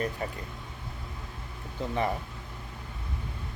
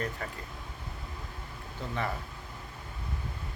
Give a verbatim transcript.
থাকে, কিন্তু না,